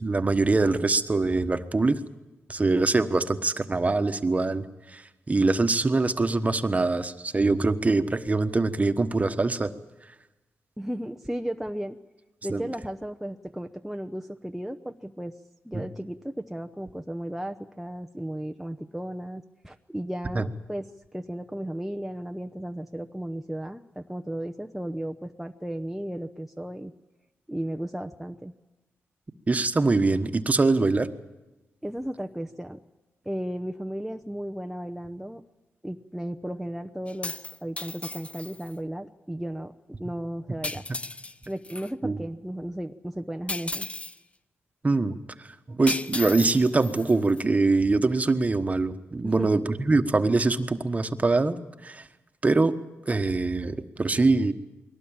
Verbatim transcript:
la mayoría del resto de la República. Se hace bastantes carnavales igual. Y la salsa es una de las cosas más sonadas. O sea, yo creo que prácticamente me crié con pura salsa. Sí, yo también. De hecho, la Bastante. salsa pues se convirtió como en un gusto querido porque pues yo de chiquito escuchaba como cosas muy básicas y muy romanticonas y ya pues creciendo con mi familia en un ambiente tan salsero como en mi ciudad, tal como tú lo dices, se volvió pues parte de mí, de lo que soy y me gusta bastante. Y eso está muy bien. ¿Y tú sabes bailar? Esa es otra cuestión. Eh, mi familia es muy buena bailando y eh, por lo general todos los habitantes acá en Cali saben bailar y yo no, no sé bailar. Me- No sé por qué, no, no soy, no soy buena en eso. Mm, Pues ahí sí yo tampoco, porque yo también soy medio malo. Bueno, de por sí mi familia sí es un poco más apagada, pero, eh, pero sí.